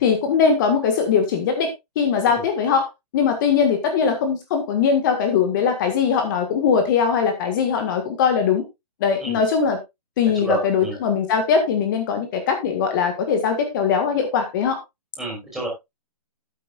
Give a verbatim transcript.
thì cũng nên có một cái sự điều chỉnh nhất định khi mà giao tiếp với họ. Nhưng mà tuy nhiên thì tất nhiên là không không có nghiêng theo cái hướng đấy là cái gì họ nói cũng hùa theo, hay là cái gì họ nói cũng coi là đúng. Đấy, Ừm. nói chung là Nói tùy chung là vào cái đối ừm. tượng mà mình giao tiếp thì mình nên có những cái cách để, gọi là, có thể giao tiếp khéo léo và hiệu quả với họ. Ừm, nói chung là